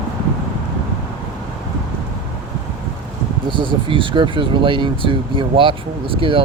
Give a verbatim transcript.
This is a few scriptures relating to being watchful. Let's get on.